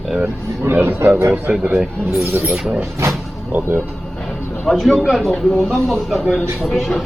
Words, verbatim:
Evet, Erzik abi olsaydı renkli verirdi biraz ama o da yok. Acı yok galiba, ondan balıklar böyle çalışıyor.